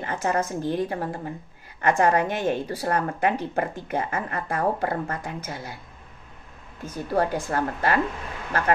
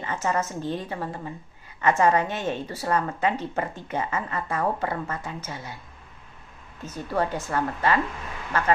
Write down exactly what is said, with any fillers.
acara sendiri teman-teman. Acaranya yaitu selamatan di pertigaan atau perempatan jalan. Di situ ada selamatan, maka